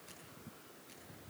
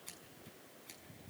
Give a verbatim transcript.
(no speech)